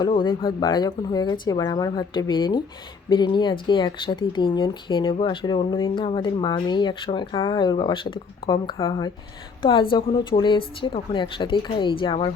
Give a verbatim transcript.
চলো ওদের ভাত বাড়া যখন হয়ে গেছে এবার আমার ভাতটা বেড়ে নিই, বেড়ে নিয়ে আজকে একসাথেই তিনজন খেয়ে নেবো। আসলে অন্যদিন তো আমাদের মা মেয়েই একসঙ্গে খাওয়া হয়, ওর বাবার সাথে খুব কম খাওয়া হয়, তো আজ যখন ও চলে এসছে তখন একসাথেই খাই। এই যে আমার